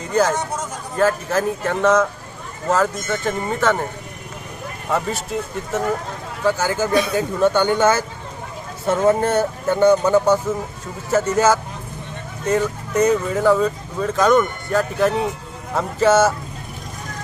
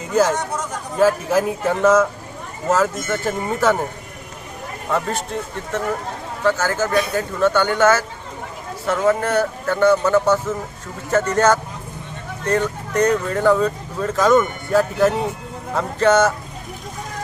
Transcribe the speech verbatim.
Area आहे या ठिकाणी त्यांना वाढदिवसाच्या निमित्ताने अभिष्ट कीर्तनचा कार्यक्रम या ठिकाणी ठेवण्यात आलेला आहे। सर्वांनी त्यांना मनापासून शुभेच्छा दिल्यात। ते ते वेळेला वेळ वेळ काढून या ठिकाणी आमच्या